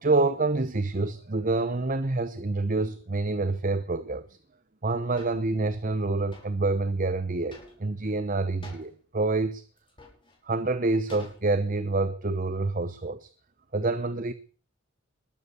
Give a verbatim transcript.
To overcome these issues, the government has introduced many welfare programs. Mahatma Gandhi National Rural Employment Guarantee Act (N G N R E G A) provides one hundred days of guaranteed work to rural households. Pradhan Mantri